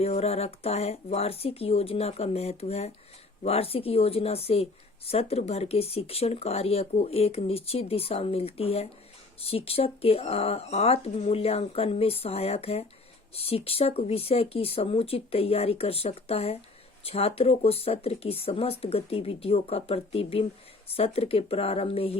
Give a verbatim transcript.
ब्यौरा रखता है। वार्षिक योजना का महत्व है। वार्षिक योजना से सत्र भर के शिक्षण कार्य को एक निश्चित दिशा मिलती है। शिक्षक के आत्म मूल्यांकन में सहायक है। शिक्षक विषय की समुचित तैयारी कर सकता है। छात्रों को सत्र की समस्त गतिविधियों का प्रतिबिंब सत्र के प्रारंभ में ही